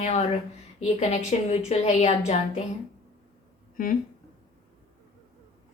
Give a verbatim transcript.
और ये connection mutual है, ये आप जानते हैं। हम्म